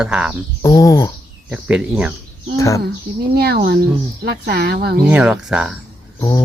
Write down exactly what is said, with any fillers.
ถามโอ้อยากเป็นอีหยังครับสิมีแนวอันรักษาว่ามีแนวรักษาโอ้